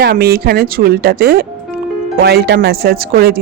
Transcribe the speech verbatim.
আমি এখানে চুলটাতে অয়েলটা ম্যাসাজ করে